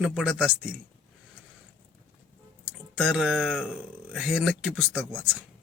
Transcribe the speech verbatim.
प्रश्न पडत असतील तर हे नक्की पुस्तक वाचा.